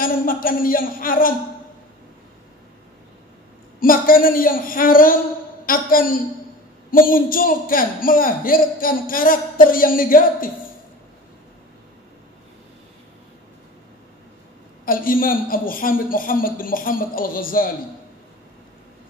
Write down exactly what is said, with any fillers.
makanan-makanan yang haram. Makanan yang haram akan memunculkan, melahirkan karakter yang negatif. Al-Imam Abu Hamid Muhammad bin Muhammad Al-Ghazali